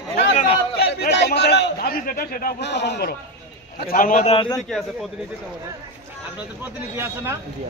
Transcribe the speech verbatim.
তোমাদের দাবি যেটা সেটা উপস্থাপন করো। আপনাদের প্রতিনিধি আছে না?